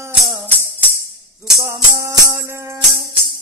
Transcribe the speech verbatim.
Sukhman